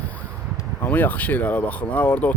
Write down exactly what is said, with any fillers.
Amma yaxşı şeylərə baxın. Ha, orada